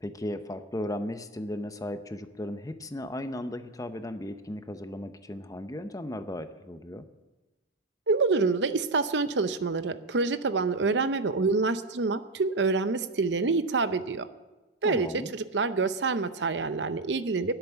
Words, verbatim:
Peki farklı öğrenme stillerine sahip çocukların hepsine aynı anda hitap eden bir etkinlik hazırlamak için hangi yöntemler daha etkili oluyor? Bu durumda da istasyon çalışmaları, proje tabanlı öğrenme ve oyunlaştırma tüm öğrenme stillerine hitap ediyor. Böylece Tamam. çocuklar görsel materyallerle ilgilenip